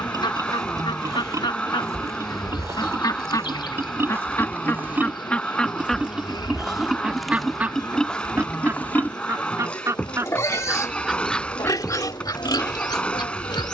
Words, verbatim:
(no speech)